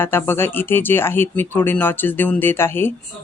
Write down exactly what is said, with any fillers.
आता बघा इथे जे आहेत मी थोडे नॉचेस देऊन देत आहे.